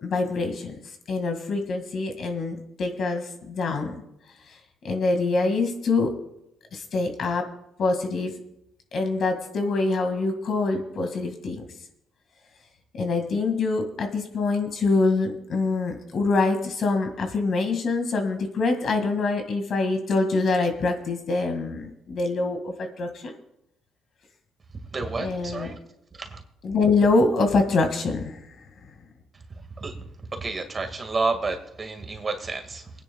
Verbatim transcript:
vibrations in our frequency and take us down. And the idea is to stay up, positive, and that's the way how you call positive things. And I think you at this point should um, write some affirmations, some decrets. I don't know if I told you that I practice the um, the law of attraction. The what? Sorry. Um, the law of attraction. Okay, attraction law, but in in what sense?